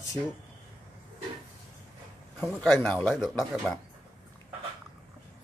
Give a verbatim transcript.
xíu, không có cây nào lấy được đất các bạn.